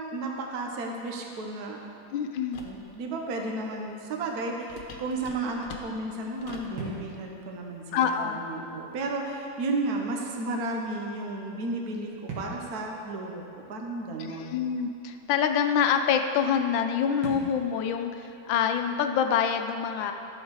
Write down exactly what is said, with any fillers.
napaka-selfish ko na, Mm. di ba pwede naman, sa bagay, kung sa mga anak ko, minsan naman, binibigyan ko naman sila Oo. ng laro. Pero, yun nga, mas marami yung binibili ko para sa lolo ko. Parang gano'n. Mm. Talagang naapektuhan na yung luho mo, yung, ah, yung pagbabayad ng mga